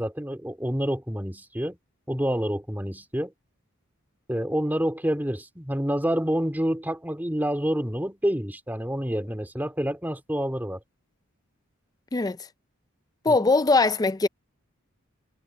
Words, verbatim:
zaten onları okumanı istiyor. O duaları okumanı istiyor. E, onları okuyabilirsin. Hani nazar boncuğu takmak illa zorunlu mu? Değil işte. Hani onun yerine mesela Felak Nas duaları var. Evet. Bol bol dua etmek gerekiyor.